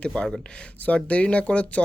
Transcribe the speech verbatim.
দেখতে পারবেন। সো আর দেরি না করে